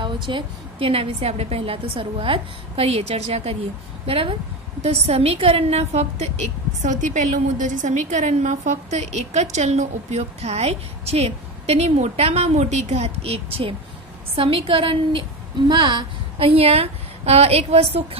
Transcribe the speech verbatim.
છે તેના વિશે આપણે પહેલા તો શરૂઆત કરીએ, ચર્ચા કરીએ, બરાબર। તો સમીકરણના ફક્ત એક સૌથી પહેલો મુદ્દો છે, સમીકરણમાં ફક્ત એક જ ચલનો ઉપયોગ થાય છે, તેની મોટામાં મોટી ઘાત એક છે। સમીકરણમાં અહીંયા એક વસ્તુ